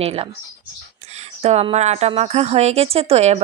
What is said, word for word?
নিলাম। তো আমার আটা মাখা হয়ে গেছে, তো এবার